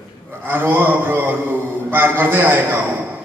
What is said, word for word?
आरोह पार गर्दै आएका हौं।